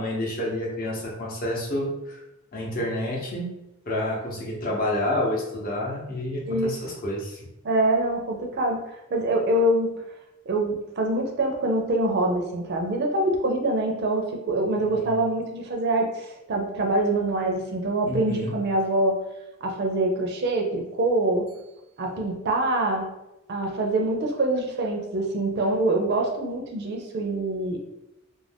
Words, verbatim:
A mãe deixa ali a criança com acesso à internet para conseguir trabalhar ou estudar e acontece essas Isso. coisas. É, não, complicado. Mas eu, eu, eu faz muito tempo que eu não tenho hobby, assim, que a vida tá muito corrida, né? Então eu fico, eu- mas eu gostava muito de fazer artes, tra- trabalhos manuais, assim. Então eu aprendi com a Uhum. minha avó a fazer crochê, tricô, a pintar, a fazer muitas coisas diferentes, assim. Então eu, eu gosto muito disso e